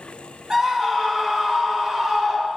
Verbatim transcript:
(no speech)